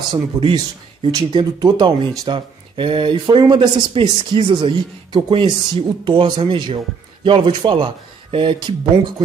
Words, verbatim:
passando por isso, eu te entendo totalmente, tá? É, e foi uma dessas pesquisas aí que eu conheci o Thor's Ramegel. E olha, eu vou te falar, é, que bom que eu conheci